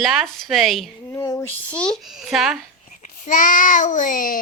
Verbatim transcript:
Dla swej Nusi ca cały